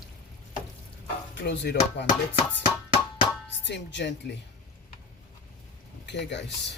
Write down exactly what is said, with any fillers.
Close it up and let it steam gently. Okay guys,